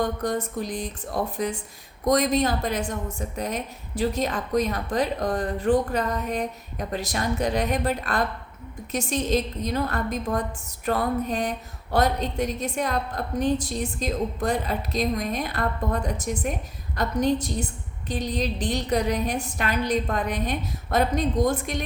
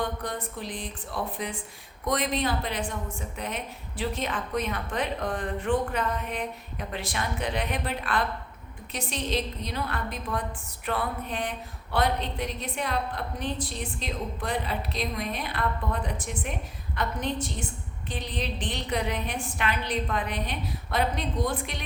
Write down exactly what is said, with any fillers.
Workers, colleagues, office, कोई भी यहाँ पर ऐसा हो सकता है जो कि आपको यहाँ पर रोक रहा है या परेशान कर रहा है, बट आप किसी एक यू नो आप भी बहुत स्ट्रॉन्ग हैं और एक तरीके से आप अपनी चीज़ के ऊपर अटके हुए हैं। आप बहुत अच्छे से अपनी चीज़ के लिए डील कर रहे हैं, स्टैंड ले पा रहे हैं और अपने गोल्स के लिए